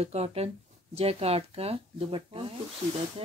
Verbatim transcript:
Cotton Jaccard का दुपट्टा खूबसूरत है।